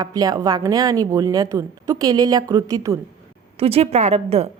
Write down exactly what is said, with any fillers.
आपल्या वागण्या आणि बोलण्यातून, तू केलेल्या कृतीतून तुझे प्रारब्ध